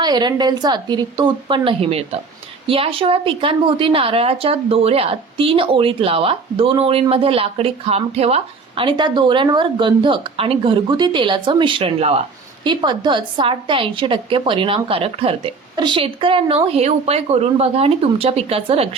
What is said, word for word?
एरंडेलचं अतिरिक्त उत्पन्नही मिळतं. याशिवाय पिकांभोवती नारळाच्या दोऱ्या तीन ओळीत लावा. दोन ओळींमध्ये लाकडी खांब ठेवा आणि त्या दोऱ्यांवर गंधक आणि घरगुती तेलाचं मिश्रण लावा. ही पद्धत साठ ते ऐंशी टक्के परिणामकारक ठरते. तर शेतकऱ्यांनो, हे उपाय करून बघा आणि तुमच्या पिकाचं रक्षण